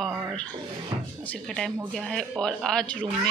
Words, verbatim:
और असर का टाइम हो गया है और आज रूम में